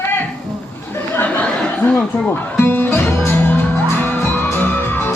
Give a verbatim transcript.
승우 형 최고.